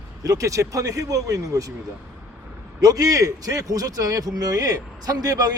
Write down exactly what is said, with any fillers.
이렇게 재판에 회부하고 있는 것입니다. 여기 제 고소장에 분명히 상대방이